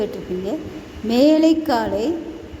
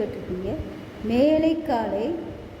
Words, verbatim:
கேட்டிருப்பீங்க. மேலை காலை